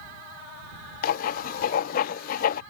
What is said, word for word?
(no speech)